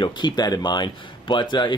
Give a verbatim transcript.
know, keep that in mind. But uh, if